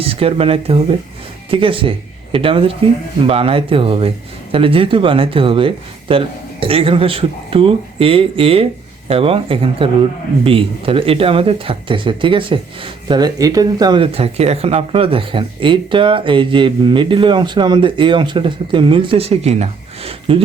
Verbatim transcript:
Square বানাইতে হবে, ঠিক আছে। এটা আমাদের কি বানাইতে হবে, তাহলে যেহেতু বানাইতে হবে তাহলে এখানকার টু এ এ এবং এখানকার রুট বি, তাহলে এটা আমাদের থাকতেছে, ঠিক আছে। তাহলে এটা যদি আমাদের থাকে, এখন আপনারা দেখেন এইটা এই যে মিডিলের অংশটা আমাদের এই অংশটার সাথে মিলতেছে কি না। যদি